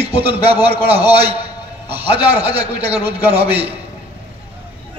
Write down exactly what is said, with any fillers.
মতন ব্যবহার করা হয়, হাজার হাজার কোটি টাকা রোজগার হবে।